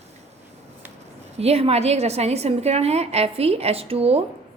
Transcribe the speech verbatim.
ये हमारी एक रासायनिक समीकरण है F E H two O